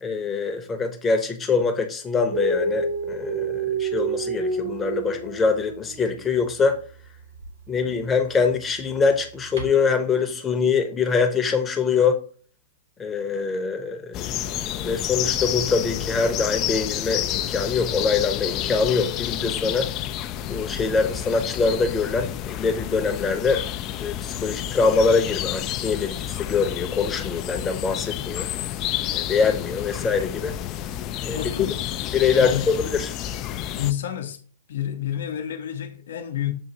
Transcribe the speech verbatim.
E, fakat gerçekçi olmak açısından da yani e, şey olması gerekiyor. Bunlarla baş mücadele etmesi gerekiyor. Yoksa ne bileyim hem kendi kişiliğinden çıkmış oluyor hem böyle suni bir hayat yaşamış oluyor. E, ve sonuçta bu tabii ki her daim beğenilme imkanı yok. Onaylanma imkanı yok. Bir müddet sonra bu şeylerde sanatçılarda görülen ileri dönemlerde e, psikolojik travmalara girme. Artık niye beni kimse görmüyor, konuşmuyor, benden bahsetmiyor, beğenmiyor vesaire gibi e, bireylerde olabilir. İnsanız. Bir, birine verilebilecek en büyük